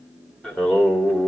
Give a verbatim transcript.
Hello